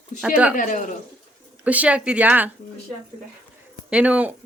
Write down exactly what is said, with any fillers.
ಖುಷಿ ಆಗ್ತಿದ್ಯಾ? ಏನು